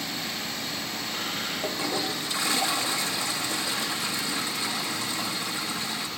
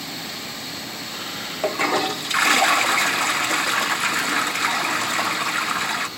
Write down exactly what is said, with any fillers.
(no speech)